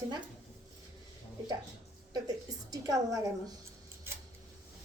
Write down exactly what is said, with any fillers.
না, এটা এটাতে স্টিকার লাগানো।